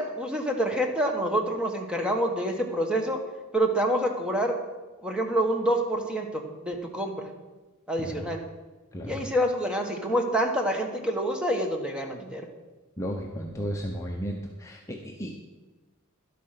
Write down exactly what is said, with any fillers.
usa esa tarjeta, nosotros nos encargamos de ese proceso, pero te vamos a cobrar, por ejemplo, un dos por ciento de tu compra adicional. Claro. Y ahí se va su ganancia. Y como es tanta la gente que lo usa, ahí es donde gana dinero. Lógico, en todo ese movimiento. Y, y,